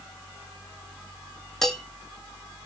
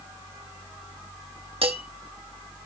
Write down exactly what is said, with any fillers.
(no speech)